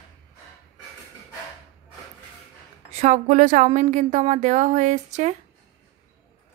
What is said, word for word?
সবগুলো চাউমিন কিন্তু আমার দেওয়া হয়ে এসছে।